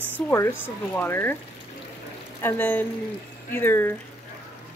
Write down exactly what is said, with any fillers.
source of the water, and then either